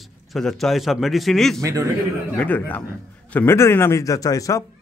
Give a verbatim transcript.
So the choice of medicine is medullinarum. medullinarum. So medullinarum is the choice of